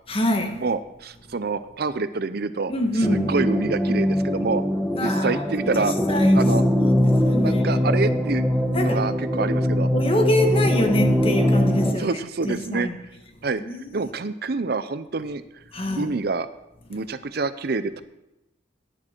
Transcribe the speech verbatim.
はい。もう、そのパンフレットで見ると、うんうすっごい海が綺麗ですけども、実際行ってみたら、あ実際の、そうですよね。なんかあれっていうなんかのが結構ありますけど。泳げないよねっていう感じですよね、そうそうそうですね。実際。はい。でもカンクンは本当にはい。海がむちゃくちゃ綺麗で